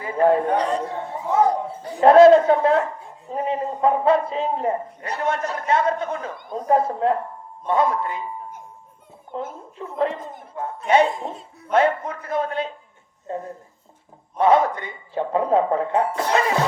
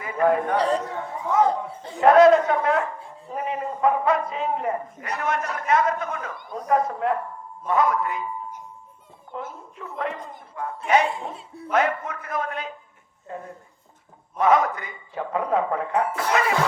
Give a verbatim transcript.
సరే లెక్కమ్మా, నేను పొరపాటు చేయండిలే. జాగ్రత్తగా ఉండు. ఉంటా సమ్మా. మహామంత్రి కొంచెం భయం భయం పూర్తిగా వదిలే. మహామంత్రి చెప్పరు నా పడక.